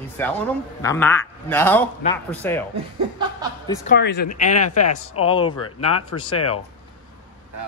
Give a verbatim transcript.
You selling them? I'm not. No? Not for sale. This car is an N F S all over it. Not for sale.